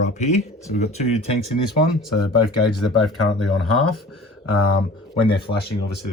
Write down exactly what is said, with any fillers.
up here. So we've got two tanks in this one. So both gauges, they're both currently on half. Um, when they're flashing, obviously